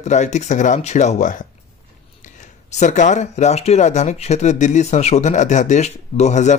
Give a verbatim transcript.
राजनीतिक संग्राम छिड़ा हुआ है। सरकार राष्ट्रीय राजधानी क्षेत्र दिल्ली संशोधन अध्यादेश दो हजार